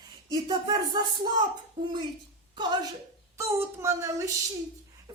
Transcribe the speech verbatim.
І тепер заслаб умить, каже, тут мене лишіть.